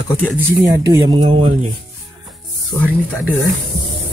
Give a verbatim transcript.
Kau lihat di sini ada yang mengawalnya. So hari ni tak ada eh.